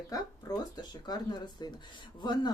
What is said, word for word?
Яка просто шикарна рослина. Вона